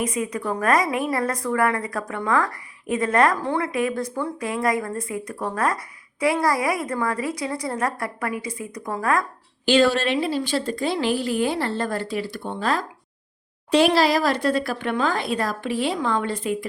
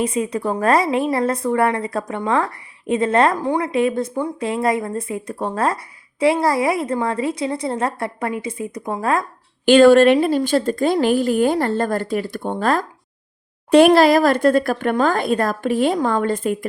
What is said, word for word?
நெய் சேர்த்துக்கோங்க. நெய் நல்லா சூடானதுக்கப்புறமா இதில் மூணு டேபிள் ஸ்பூன் தேங்காய் வந்து சேர்த்துக்கோங்க. தேங்காயை இது மாதிரி சின்ன சின்னதாக கட் பண்ணிவிட்டு சேர்த்துக்கோங்க. இதை ஒரு ரெண்டு நிமிஷத்துக்கு நெய்லேயே நல்லா வறுத்து எடுத்துக்கோங்க. தேங்காயை வறுத்ததுக்கப்புறமா இதை அப்படியே மாவில் சேர்த்து